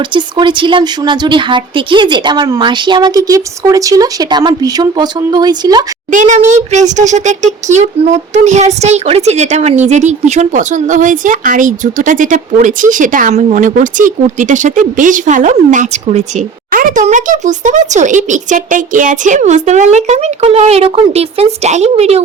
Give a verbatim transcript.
Purchase করেছিলাম সোনাঝুরি হাট থেকে, যেটা আমার মাসি আমাকে গিফটস করেছিল, সেটা আমার ভীষণ পছন্দ হয়েছিল। দেন আমি এই ড্রেসটার সাথে একটা কিউট নতুন হেয়ারস্টাইল করেছি, যেটা আমার নিজেরই ভীষণ পছন্দ হয়েছে। আর এই জুতোটা যেটা পরেছি সেটা আমি মনে করছি এই কুর্তিটার সাথে বেশ ভালো ম্যাচ করেছে। আর তোমরা কি বুঝতে পারছো এই পিকচারটায় কে আছে? বুঝতে পারলে কমেন্ট করো। আর এরকম ডিফারেন্ট স্টাইলিং ভিডিও